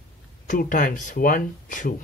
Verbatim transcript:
two times one, two.